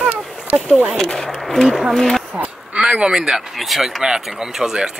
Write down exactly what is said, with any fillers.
Tovább. Így, ha mi... Megvan minden, úgyhogy mehetünk, amit hozzáértünk.